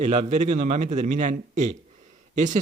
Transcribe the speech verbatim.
el adverbio normalmente termina en E. Ese